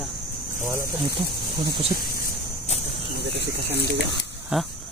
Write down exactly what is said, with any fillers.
Wala po. Ito, puno po sir. Nagkakasikasan juga. Ha?